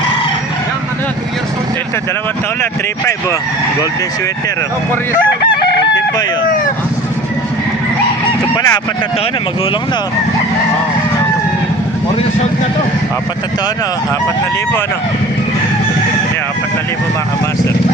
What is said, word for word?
Yan, ano yan, two years old yan. Ito, dalawang taon na, three five oh. Golden sweater oh. No, four years old. Golden boy oh. Ito pala, apat na taon na, magulang na oh. Oh. four years old na to. Apat na taon oh, apat na libo ano. Yeah, apat na libo mga master.